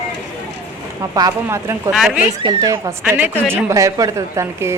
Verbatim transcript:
మా పాప మాత్రం కొత్త ప్లేస్కి వెళ్తే ఫస్ట్ అయితే కొంచెం భయపడుతుంది. తనకి